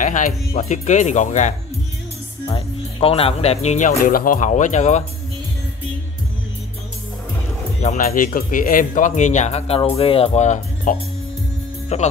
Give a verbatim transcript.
hay và thiết kế thì gọn gàng. Đấy. Con nào cũng đẹp như nhau, đều là hoa hậu hết nha các bác. Dòng này thì cực kỳ êm, các bác nghe nhạc hát karaoke là rất là